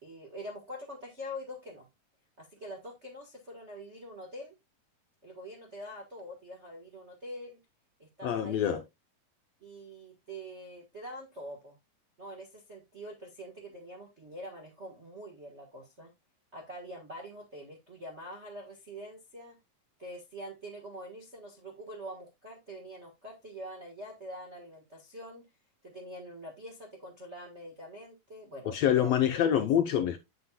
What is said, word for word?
Eh, éramos cuatro contagiados y dos que no. Así que las dos que no se fueron a vivir a un hotel. El gobierno te da todo, te ibas a vivir a un hotel, estabas Ah, ahí mira. y te, te daban todo, po. No, en ese sentido el presidente que teníamos, Piñera, manejó muy bien la cosa. Acá habían varios hoteles, tú llamabas a la residencia, te decían, tiene como venirse, no se preocupe, lo vamos a buscar, te venían a buscar, te llevaban allá, te daban alimentación, te tenían en una pieza, te controlaban médicamente. O Bueno, sea, lo fue un manejaron beneficio. mucho mejor.